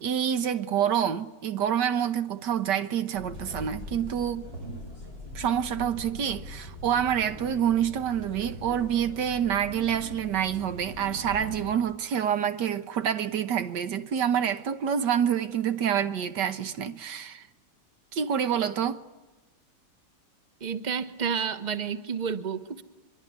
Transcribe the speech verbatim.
এই যে গরম, এই গরমের মধ্যে কোথাও যাইতে ইচ্ছা করতেছে না কিন্তু সমস্যাটা হচ্ছে কি, ও আমার এতই ঘনিষ্ঠ বান্ধবী, ওর বিয়েতে না গেলে আসলে নাই হবে, আর সারা জীবন হচ্ছে ও আমাকে খোঁটা দিতেই থাকবে যে তুই আমার এত ক্লোজ বান্ধবী কিন্তু তুই আমার বিয়েতে আসিস নাই। কি করি বলো তো? এটা একটা, মানে কি বলবো, খুব